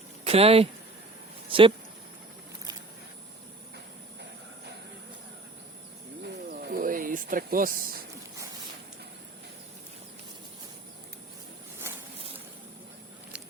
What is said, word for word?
Okay. Sip. Uy, strike boss.